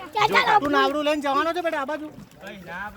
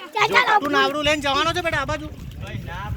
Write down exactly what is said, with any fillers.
તું નાવડું લઈને જવાનો છે બેટા આ બાજુ.